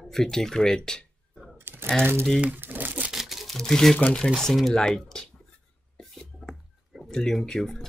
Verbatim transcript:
pretty great. And the video conferencing light, the Lume Cube.